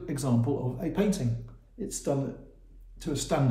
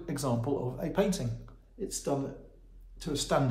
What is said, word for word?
example of a painting. It's done to a standard.